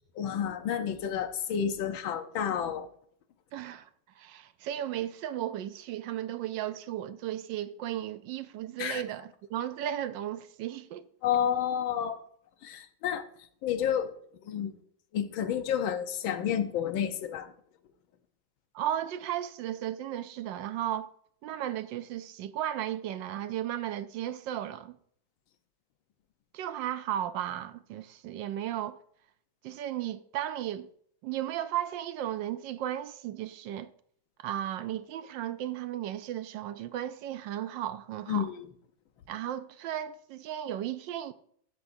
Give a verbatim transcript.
哇，那你这个牺牲好大哦。所以我每次我回去，他们都会要求我做一些关于衣服之类的、服装之类的东西。哦，那你就嗯，你肯定就很想念国内是吧？哦，最开始的时候真的是的，然后慢慢的就是习惯了一点了，然后就慢慢的接受了。就还好吧，就是也没有，就是你当你你有没有发现一种人际关系，就是啊、你经常跟他们联系的时候，就是关系很好很好，嗯，然后突然之间有一天